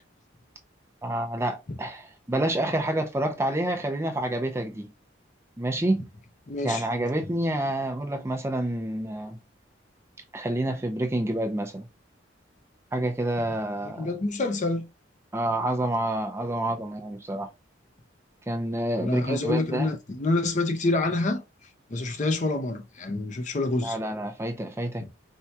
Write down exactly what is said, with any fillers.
آه لا، بلاش اخر حاجة اتفرجت عليها، خلينا في عجبتك دي. ماشي. يعني ماشي. عجبتني، اقول لك مثلا، آه، خلينا في بريكنج باد مثلا، حاجة كده. ده مسلسل. آه عظمة عظمة عظمة يعني بصراحة. كان انا بريكنج عايز اقول باد لك ان ده. انا ان انا سمعت كتير عنها، بس ما شفتهاش ولا مره، يعني ما شفتش ولا لا جزء. لا لا، فايتك فايتك